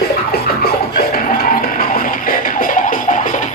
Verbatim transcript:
(no speech)